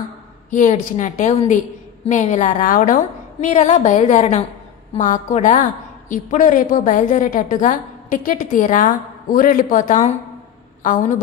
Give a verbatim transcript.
ఏడ్చినట్టే ఉంది. మేమిలా రావడం, మీరలా బయలుదేరడం. మాకు కూడా ఇప్పుడు రేపు బయలుదేరేటట్టుగా టికెట్ తీరా, ఊరెళ్ళిపోతాం. అవును